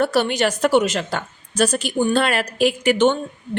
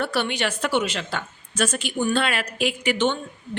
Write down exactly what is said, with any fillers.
कमी जास्त करू शकता. जसं की उन्हाळ्यात एक ते दोन